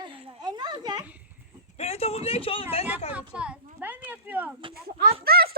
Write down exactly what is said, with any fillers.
E ne olacak? Benim topum değil ki oğlum. Ben de kaybedeceğim. Ben mi yapıyorum? Abbas